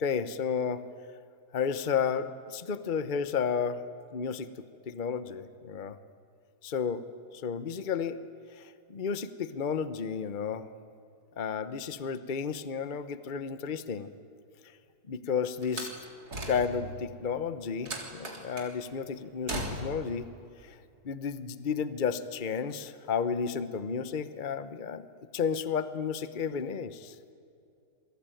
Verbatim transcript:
Okay, so here's uh, let's go to here's uh, music to technology. You know, so so basically, music technology. You know, uh, this is where things you know get really interesting because this kind of technology, uh, this music music technology, it did- didn't just change how we listen to music. Uh, it changed what music even is.